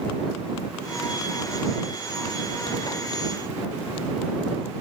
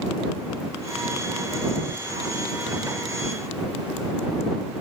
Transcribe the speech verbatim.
(no speech)